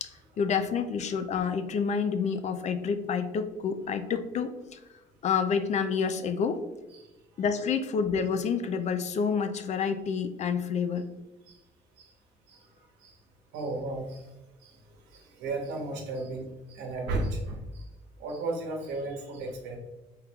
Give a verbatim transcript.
You definitely should. Uh, it reminded me of a trip I took to, I took to uh, Vietnam years ago. The street food there was incredible, so much variety and flavor. Oh wow, Vietnam must have been an adventure. What was your favorite food experience?